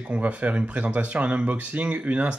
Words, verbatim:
qu'on va faire une présentation, un unboxing, une installation.